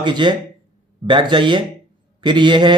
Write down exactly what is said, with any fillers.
कीजिए, बैक जाइए, फिर ये है